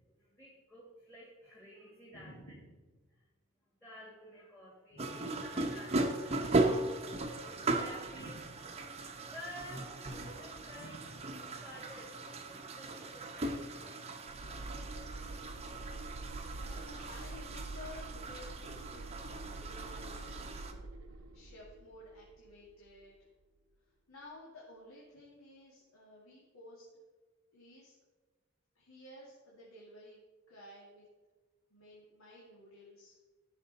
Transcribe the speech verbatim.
We cooked like crazy that time. Dal bune coffee, banana rice, exactly. But then when we started eating vegetables, it turned really tasty. Chef mode activated. Now the only thing is uh, we post is here's the delivery guy with main, my noodles.